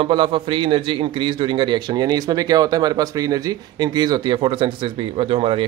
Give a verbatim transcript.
example of a free energy increase during a reaction, यानी इसमें भी क्या होता है, हमारे पास फ्री एनर्जी इंक्रीज होती है फोटोसिंथेसिस भी, जो हमारा